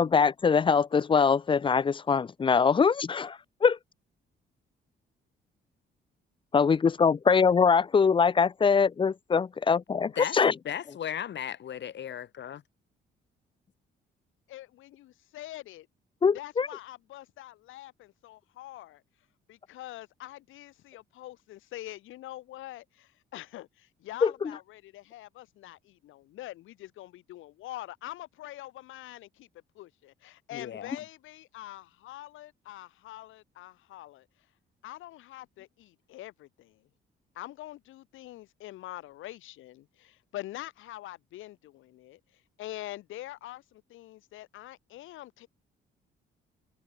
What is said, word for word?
back to the health as well, then I just wanted to know. So we just gonna pray over our food, like I said. It's okay. okay. That's that's where I'm at with it, Erica. And when you said it, that's why I bust out laughing so hard, because I did see a post and said, you know what? Y'all about ready to have us not eating on nothing. We just gonna be doing water. I'ma pray over mine and keep it pushing. And yeah. baby, I hollered, I hollered, I hollered. I don't have to eat everything. I'm gonna do things in moderation, but not how I've been doing it. And there are some things that I am taking